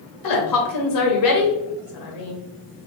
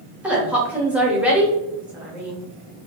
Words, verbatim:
Hello Hopkins, are you ready? Said Irene.